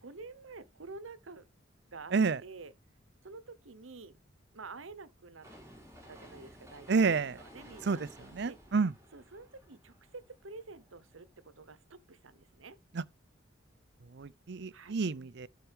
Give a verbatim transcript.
ごねんまえコロナ禍があっええ。て、その時に、ま、会えなくなったじゃないですか、大ええ。体の方はね、みんそうでな。すよね。で、うん。そう、その時に直接プレゼントをするってことがストップしたんですね。あ、おいいいはい。いい意味で